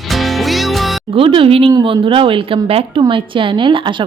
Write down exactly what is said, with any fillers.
Good evening বন্ধুরা, welcome back to my channel. Asha